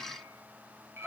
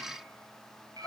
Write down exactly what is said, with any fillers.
(no speech)